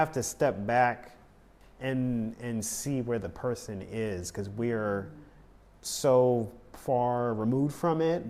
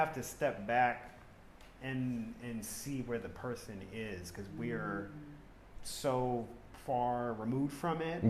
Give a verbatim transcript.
have to step back and and see where the person is, because we're so far removed from it.